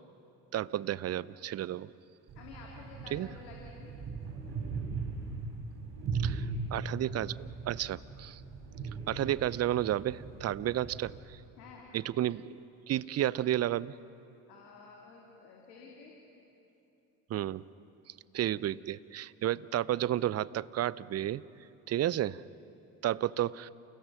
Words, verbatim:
তারপর দেখা যাবে, ছেড়ে দেবো। আঠা দিয়ে ঠিক আছে, কাজগুলো লাগিয়ে দিই। আঠা দিয়ে কাজ, আচ্ছা, আঠা দিয়ে কাজ লাগানো যাবে, থাকবে কাজটা হ্যাঁ। এইটুকুনি? কি কি আঠা দিয়ে লাগাবি? আহ, ওই ফেভিকুইক। হুম, ফেভিকুইক দিয়ে। এবার তারপর যখন তোর হাতটা কাটবে, ঠিক আছে, তারপর তো